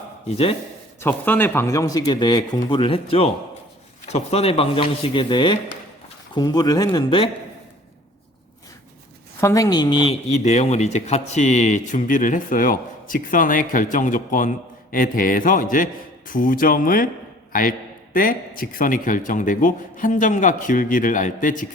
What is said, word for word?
이제 접선의 방정식에 대해 공부를 했죠. 접선의 방정식에 대해 공부를 했는데 선생님이 이 내용을 이제 같이 준비를 했어요. 직선의 결정 조건에 대해서 이제 두 점을 알 때 직선이 결정되고 한 점과 기울기를 알 때 직선이